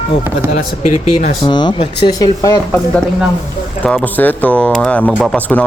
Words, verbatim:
Oh, padala sa Pilipinas. Hmm? Magsisale pa yan pagdating ng... Tapos ito, ah, magpapasko na